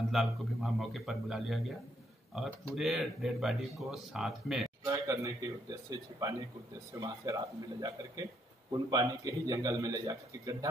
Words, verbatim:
लाल को भी वहाँ मौके पर बुला लिया गया और पूरे डेड बॉडी को साथ में ट्राई करने के उद्देश्य से, छिपाने के उद्देश्य से वहाँ से रात में ले जा करके उन पानी के ही जंगल में ले जा करके गड्ढा